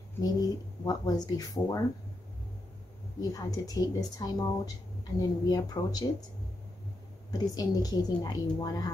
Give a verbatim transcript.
maybe what was before, you had to take this time out and then reapproach it, but it's indicating that you want to have